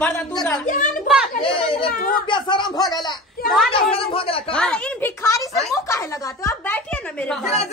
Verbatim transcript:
पर्दा तू डाल जान भागल तू बेशरम भागला तू बेशरम भागला इन भिखारी से मुंह काहे लगाते हो? आप बैठिए ना मेरे